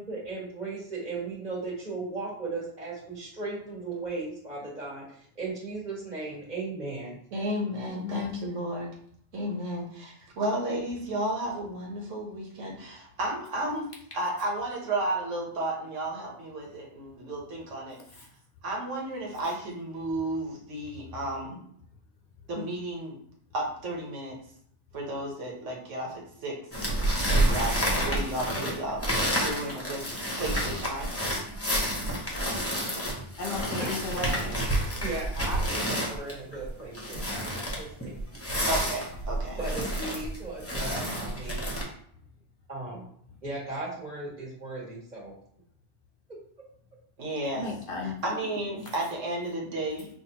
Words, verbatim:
to embrace it, and we know that you'll walk with us as we stray through the ways, Father God. In Jesus' name, amen. Amen. Thank you, Lord. Amen. Well, ladies, y'all have a wonderful weekend. I'm, I'm, I, I want to throw out a little thought, and y'all help me with it, and we'll think on it. I'm wondering if I should move the um the meeting up thirty minutes for those that like get off at six. And uh, really up, really up. We're in a good place of time. I don't think it's a way. Yeah, I think we're in a good place of time. Okay, okay. But if we need to adjust, um, yeah, God's word is worthy, so. Yeah, I mean, at the end of the day,